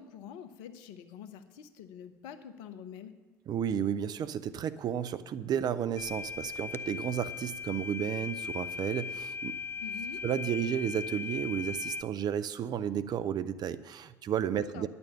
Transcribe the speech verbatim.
courant, en fait, chez les grands artistes de ne pas tout peindre eux-mêmes? Oui, oui, bien sûr, c'était très courant, surtout dès la Renaissance, parce qu'en fait, les grands artistes comme Rubens ou Raphaël, mmh, Mhm. ceux-là dirigeaient les ateliers où les assistants géraient souvent les décors ou les détails. Tu vois, le maître D'accord.